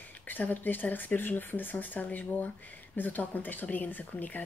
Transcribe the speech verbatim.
Gostava de poder estar a receber-vos na Fundação Cidade de Lisboa, mas o tal contexto obriga-nos a comunicar